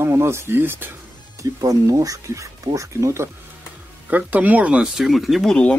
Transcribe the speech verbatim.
Там у нас есть типа ножки, шпожки, но это как-то можно отстегнуть, не буду ломать.